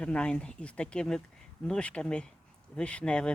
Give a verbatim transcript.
із такими ножками вишневими.